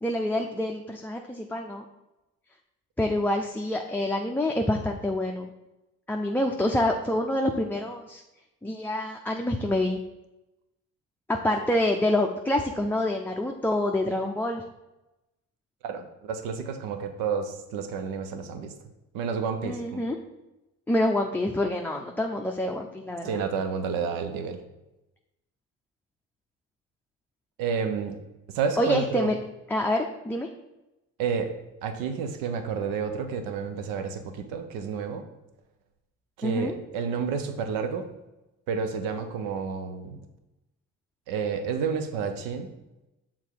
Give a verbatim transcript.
de la vida del, del personaje principal, no. Pero igual sí, el anime es bastante bueno. A mí me gustó, o sea, fue uno de los primeros, diría, animes que me vi. Aparte de, de los clásicos, ¿no? De Naruto, de Dragon Ball. Claro, los clásicos como que todos los que ven anime se los han visto. Menos One Piece. Ujú. Menos One Piece, porque no, no todo el mundo se ve One Piece, la Sí, verdad. no todo el mundo le da el nivel. Em, ¿sabes Oye, cuál este, otro? me, a a ver, dime. Eh, aquí es que me acordé de otro que también me empecé a ver hace poquito, que es nuevo, Ujú. que el nombre es súper largo, pero se llama como... eh, es de un espadachín